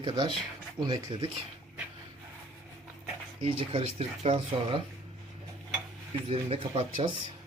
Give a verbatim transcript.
kadar un ekledik. İyice karıştırdıktan sonra üzerini de kapatacağız.